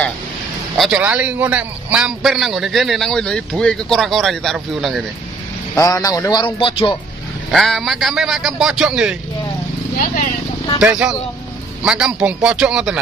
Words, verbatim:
Aja lali engko nek mampir nang ngene kene nang ngene ibuke iki kora-kora iki tak review nang kene. Ah nang ngene warung pojok. Ah makame makam pojok nggih. Ya, Desa makam Bong Pojok ngoten.